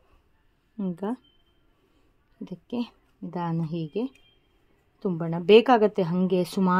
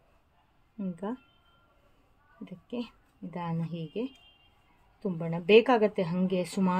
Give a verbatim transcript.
ಈಗ ಇದಕ್ಕೆ ನಿಧಾನ ಹೀಗೆ ತುಂಬೋಣ. ಬೇಕಾಗತ್ತೆ ಹಾಗೆ ಸುಮಾರು